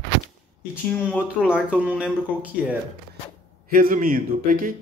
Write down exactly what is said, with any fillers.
E tinha um outro lá que eu não lembro qual que era. Resumindo, eu peguei